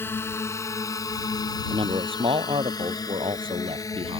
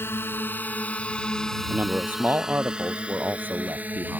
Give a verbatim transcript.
A number of small articles were also left behind.